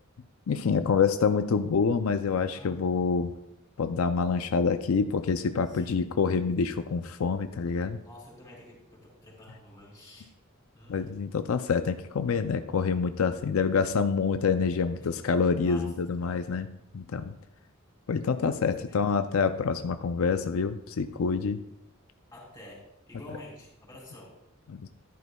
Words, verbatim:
Enfim, a conversa está muito boa, mas eu acho que eu vou, vou dar uma lanchada aqui, porque esse papo de correr me deixou com fome, tá ligado? Nossa, eu também tenho que eu tô preparando meu lanche. Mas, Hum, então tá certo, tem que comer, né? Correr muito assim, deve gastar muita energia, muitas calorias e tudo gasta. mais, né? Então, pois então tá certo. Então até a próxima conversa, viu? Se cuide. Até. Até. Igualmente. Abração.